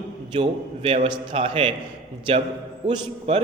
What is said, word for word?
जो व्यवस्था है, जब उस पर